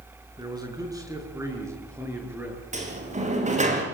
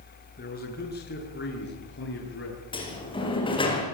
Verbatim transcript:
There was a good stiff breeze and plenty of drift.